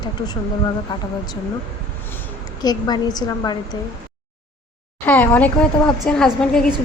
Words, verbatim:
একটু সুন্দরভাবে কাটাবার জন্য কেক বানিয়েছিলাম বাড়িতে। হ্যাঁ, অনেকে হয়তো ভাবছেন হাজব্যান্ডকে কিছু